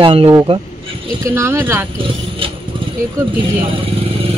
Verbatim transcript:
क्या लोगों का? एक नाम है राकेश, एक को विजय।